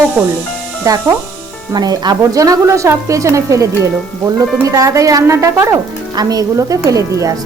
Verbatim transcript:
করলো, দেখো মানে আবর্জনাগুলো সব পেছনে ফেলে দিয়ে এলো, বললো তুমি তাড়াতাড়ি রান্নাটা করো, আমি এগুলোকে ফেলে দিয়ে আসি।